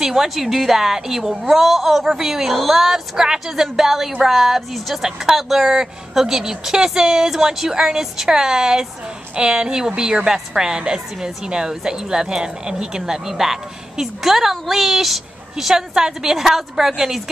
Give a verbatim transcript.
See, once you do that, he will roll over for you. He loves scratches and belly rubs. He's just a cuddler. He'll give you kisses once you earn his trust. And he will be your best friend as soon as he knows that you love him and he can love you back. He's good on leash. He's showing signs of being housebroken. He's good